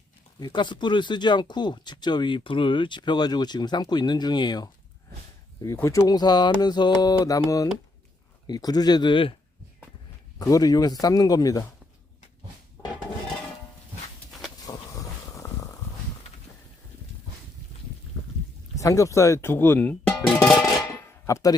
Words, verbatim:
가스불을 쓰지 않고 직접 이 불을 지펴 가지고 지금 삶고 있는 중이에요. 여기 골조공사 하면서 남은 이 구조재들 그거를 이용해서 삶는 겁니다. 삼겹살 두근, 그리고 앞다리